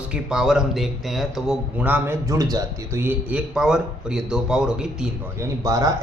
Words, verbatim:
उसकी पावर हम देखते हैं तो वो गुणा में जुड़ जाती है, तो ये एक पावर और ये दो पावर होगी तीन पावर, यानी बारह